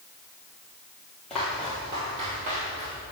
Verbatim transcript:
(no speech)